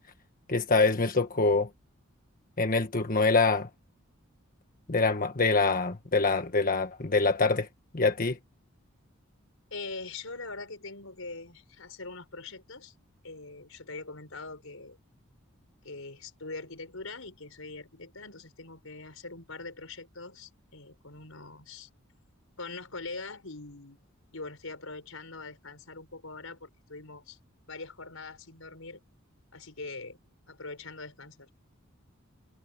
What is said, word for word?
que esta vez me tocó en el turno de la, de la, ma- de la, de la, de la, de la tarde. ¿Y a ti? Eh, yo la verdad que tengo que hacer unos proyectos. Eh, yo te había comentado que, que estudio arquitectura y que soy arquitecta, entonces tengo que hacer un par de proyectos eh, con unos, con unos colegas y, y bueno, estoy aprovechando a descansar un poco ahora porque estuvimos varias jornadas sin dormir, así que aprovechando a descansar.